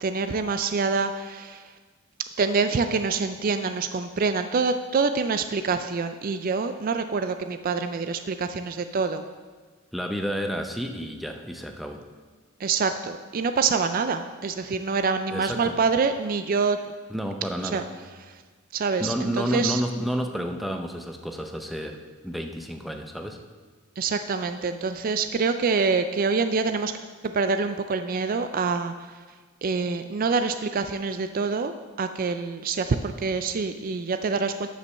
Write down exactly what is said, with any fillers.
tener demasiada tendencia a que nos entiendan, nos comprendan. Todo, todo tiene una explicación y yo no recuerdo que mi padre me diera explicaciones de todo. La vida era así y ya, y se acabó. Exacto. Y no pasaba nada. Es decir, no era ni más mal padre ni yo... No, para nada. O sea, ¿sabes? No, Entonces... no, no, no, no nos preguntábamos esas cosas hace veinticinco años, ¿sabes? Exactamente. Entonces creo que, que hoy en día tenemos que perderle un poco el miedo a eh, no dar explicaciones de todo, a que el, se hace porque sí y ya te darás cuenta